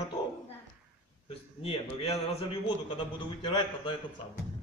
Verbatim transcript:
Готов? То есть, не, ну я разолью воду, когда буду вытирать, тогда этот самый.